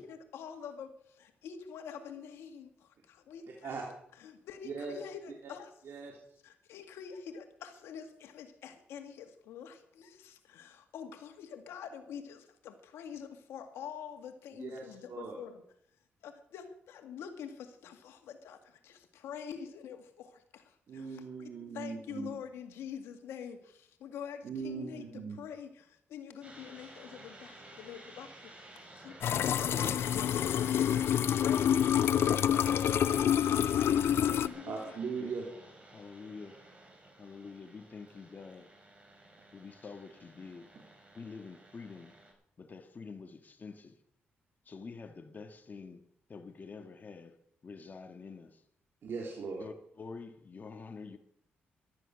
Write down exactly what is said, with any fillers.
created all of them. Each one have a name, Lord God. We know that He yes, created yes, us. Yes. He created us in His image and in His likeness. Oh, glory to God. And we just have to praise Him for all the things yes, He's done for Him. Uh, not looking for stuff all the time. Just praising Him for it, God. Mm. We thank you, Lord, in Jesus' name. We're going to ask mm. King Nate to pray. Then you're going to be in the hands of the doctor. There's the doctor. Hallelujah. Hallelujah. Hallelujah. We thank you, God, that we saw what you did. We live in freedom, but that freedom was expensive. So we have the best thing that we could ever have residing in us. Yes, Lord. Your glory, your honor, your